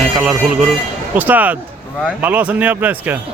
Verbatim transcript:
Colourful গরু। ওস্তাদ ভালো আছেন নি আপনি আজকে?